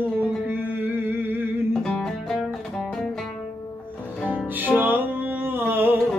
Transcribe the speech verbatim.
Bugün şan